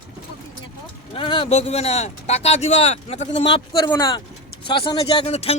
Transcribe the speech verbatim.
হ্যাঁ বকবে না, টাকা দিবা না তো কিন্তু মাফ করবো না, শ্মশানে যা কিন্তু